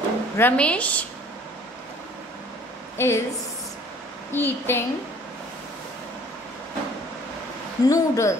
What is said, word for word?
Ramesh is eating noodles.